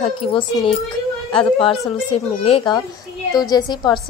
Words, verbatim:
था कि वो स्नेक एज अ पार्सल उसे मिलेगा। तो जैसे ही पार्सल